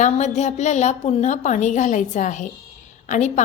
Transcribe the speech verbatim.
यामध्ये आपल्याला पुन्हा पाणी घालायचं आहे आणि